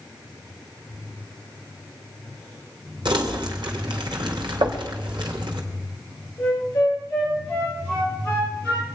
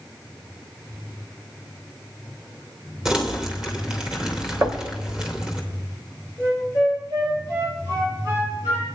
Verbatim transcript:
(no speech)